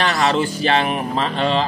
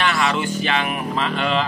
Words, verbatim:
harus yang uh,